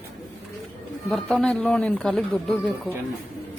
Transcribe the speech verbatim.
ಬರ್ತಾನೆ ಇಲ್ಲೋ ನಿನ್ ಕಾಲಿಗೆ ದುಡ್ಡು ಬೇಕು.